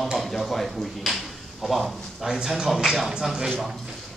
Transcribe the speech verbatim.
方法比较快，不一定，好不好？来参考一下，这样可以吗？